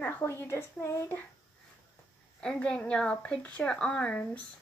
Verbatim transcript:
that hole you just made. And then y'all pitch your arms